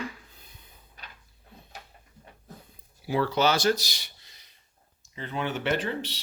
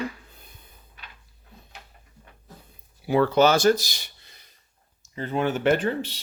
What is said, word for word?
More closets. Here's one of the bedrooms.